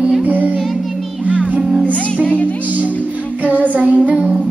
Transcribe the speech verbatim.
good in this bitch, cause I know